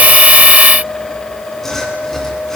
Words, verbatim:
(no speech)